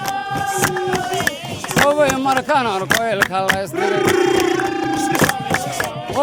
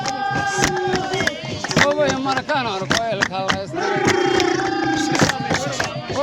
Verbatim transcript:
Ой, Марканор, Коэль, Халес,